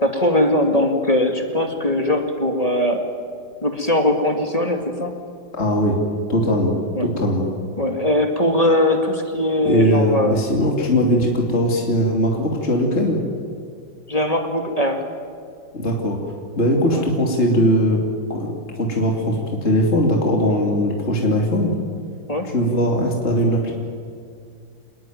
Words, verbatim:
T'as trop raison. Donc, euh, tu penses que j'opte pour euh, l'option reconditionnée, c'est ça? Ah oui, totalement, Ouais. totalement. Ouais. Et pour euh, tout ce qui est Et, genre, euh, et euh, sinon, tu m'avais dit que tu as aussi un MacBook, tu as lequel? j'ai un MacBook Air. D'accord. Ben écoute, je te Ouais. conseille de, quand tu vas prendre ton téléphone, d'accord, dans le prochain iPhone, Ouais. tu vas installer une application